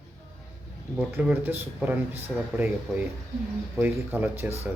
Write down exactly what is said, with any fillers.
బొట్లు పెడితే సూపర్ అనిపిస్తుంది. అప్పుడే ఇక పొయ్యి పొయ్యికి కలర్ చేస్తుంది.